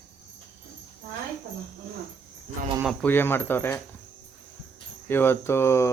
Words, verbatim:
ನಮ್ಮಮ್ಮ ಪೂಜೆ ಮಾಡ್ತವ್ರೆ ಇವತ್ತು.